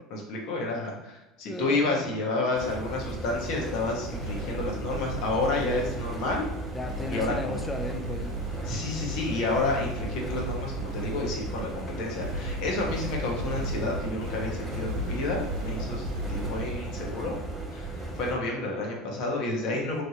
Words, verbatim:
¿Me explico? Era, si tú ibas y llevabas alguna sustancia, estabas infringiendo las normas. Ahora ya es normal. Ya y tienes un ahora, negocio adentro. Ya. Sí, sí, sí, y ahora infringir las normas, como te digo, es ir por la competencia. Eso a mí sí me causó una ansiedad que yo nunca había sentido en mi vida, me hizo sentir muy inseguro. Fue en noviembre del año pasado y desde ahí no